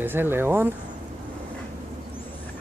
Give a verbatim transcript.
Es el león.